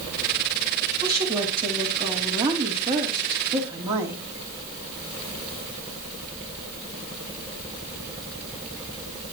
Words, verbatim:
I should like to look all around me first, if I might.